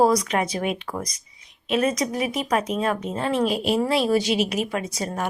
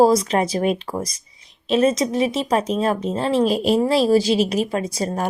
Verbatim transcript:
Post graduate course. Eligibility பார்த்தீங்க அப்படின்னா நீங்கள் என்ன யூஜி டிகிரி படிச்சிருந்தாலும்